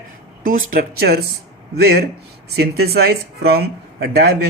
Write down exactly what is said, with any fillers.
two structures were synthesized from dibenzoate